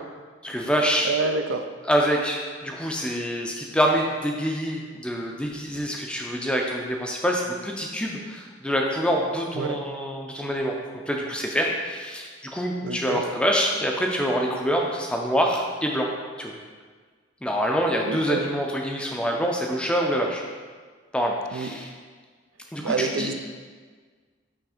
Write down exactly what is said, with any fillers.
Parce que vache, Ouais, d'accord. avec du coup, c'est ce qui te permet d'égayer, de d'aiguiser ce que tu veux dire avec ton idée principale, c'est des petits cubes de la couleur de Ouais, ton de ton élément. Donc là, du coup, c'est vert. Du coup, tu vas avoir ta OK. vache et après tu vas avoir les couleurs, donc ça sera noir et blanc, tu vois? Normalement, il y a deux OK. aliments entre guillemets qui sont noir et blanc, c'est le chat ou la vache, normalement. Oui. Du coup, tu Ouais, te tu dis